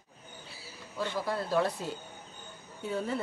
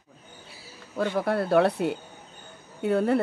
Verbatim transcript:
ஒரு பக்கம் இந்த துளசி, இது வந்து